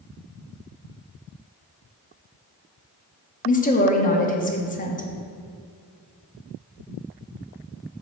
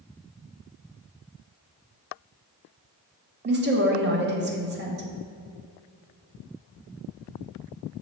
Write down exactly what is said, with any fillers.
Mister Lorry nodded his consent.